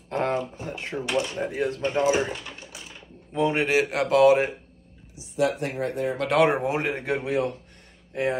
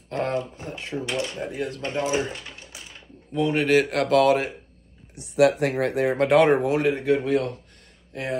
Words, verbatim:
Um, not sure what that is. My daughter wanted it. I bought it. It's that thing right there. My daughter wanted it at Goodwill. And